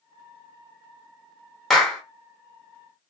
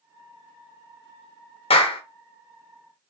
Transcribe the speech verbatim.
(no speech)